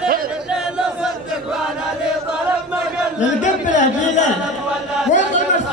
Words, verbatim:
القبلة جيلان